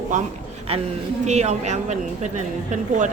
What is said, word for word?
ป้อมอันที่ออมแอมเป็นเพิ่นนั่นเพิ่นโพส